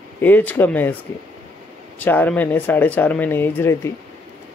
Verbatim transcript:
as कम है इसकी, चार महीने साढ़े चार महीने एज रहती,